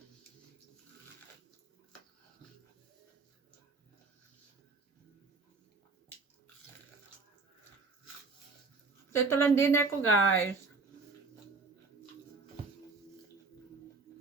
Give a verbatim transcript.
So, ito lang dinner ko, guys.